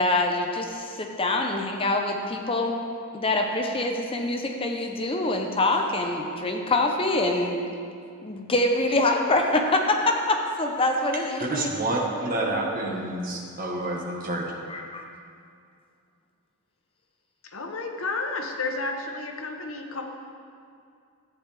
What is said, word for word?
Uh, you just sit down and hang out with people that appreciate the same music that you do and talk and drink coffee and get really hyper. So that's what it is. There's one that happens. Otherwise, I'm sorry. Oh my gosh, there's actually a company called